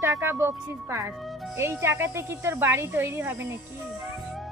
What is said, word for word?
টাকা বকশিস পাস। এই টাকাতে কি তোর বাড়ি তৈরি হবে নাকি?